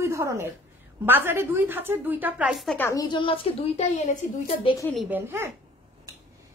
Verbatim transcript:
দুই ধরনের বাজারে দুই ধাঁচের দুইটা প্রাইস থাকে, আমি এই জন্য আজকে দুইটাই এনেছি, দুইটা দেখে নিবেন। হ্যাঁ,